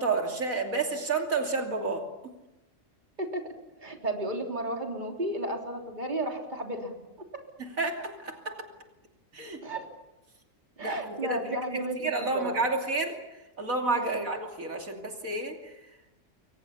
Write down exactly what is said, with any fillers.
طار شا... باس الشنطه وشال باباه. لا بيقول لك مره واحد منوفي لقى صدفه جاريه راح استحبلها. لا كده لا دي ضحكنا عجبتني كتير، اللهم جدا. اجعله خير. اللهم اجعله خير عشان بس ايه